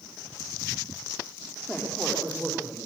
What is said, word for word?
That court was working.